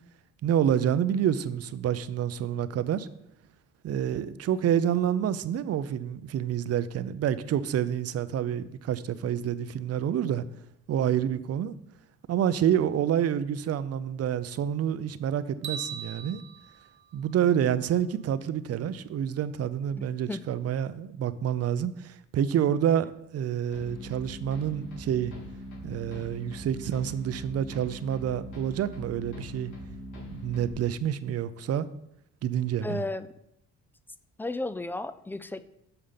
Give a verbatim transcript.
ne olacağını biliyorsun başından sonuna kadar. Ee, çok heyecanlanmazsın değil mi o film filmi izlerken? Belki çok sevdiğin insan tabii birkaç defa izlediği filmler olur da o ayrı bir konu. Ama şeyi o olay örgüsü anlamında yani sonunu hiç merak etmezsin yani. Bu da öyle yani seninki tatlı bir telaş. O yüzden tadını bence çıkarmaya bakman lazım. Peki orada e, çalışmanın şey e, yüksek lisansın dışında çalışma da olacak mı? Öyle bir şey netleşmiş mi yoksa gidince mi? Ee, staj oluyor yüksek